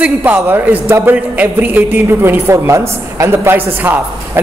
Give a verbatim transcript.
Power is doubled every eighteen to twenty-four months and the price is half. And